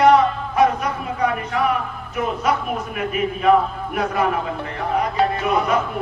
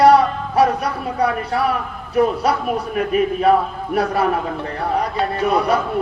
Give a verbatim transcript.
हर जख्म का निशान जो जख्म उसने दे दिया नजराना बन गया, जो जख्म